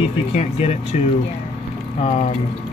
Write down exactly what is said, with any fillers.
If you can't get it to um,